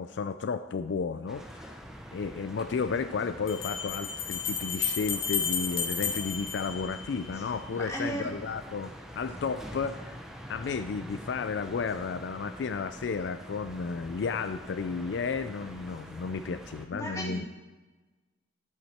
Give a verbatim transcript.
sono troppo buono, e il motivo per il quale poi ho fatto altri tipi di scelte, di, ad esempio di vita lavorativa, no? Pur essendo arrivato al top, a me di, di fare la guerra dalla mattina alla sera con gli altri eh, non, non, non mi piaceva.